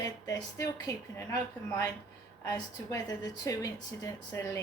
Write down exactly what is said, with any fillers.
They're still keeping an open mind as to whether the two incidents are linked.